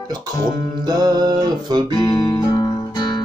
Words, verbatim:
Jag kom där förbi